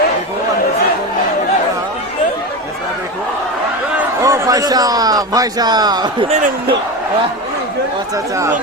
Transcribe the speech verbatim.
देखो अंदर से कोई नहीं देख रहा, इसका देखो। ओ भाई साहब, भाई साहब, अच्छा अच्छा